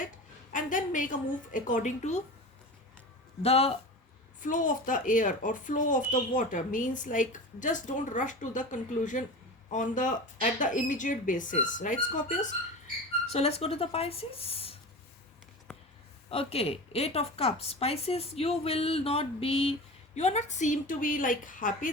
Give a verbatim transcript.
and then make a move according to the flow of the air or flow of the water. Means like just don't rush to the conclusion on the at the immediate basis, right, Scorpios? So let's go to the Pisces. Okay, Eight of Cups. Pisces, you will not be, you are not seem to be like happy